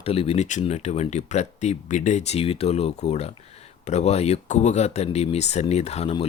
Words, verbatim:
మాటలు వినుచున్నటువంటి ప్రతి బిడ్డ జీవితంలో కూడా ప్రభా ఎక్కువగా తండ్రి మీ సన్నిధానము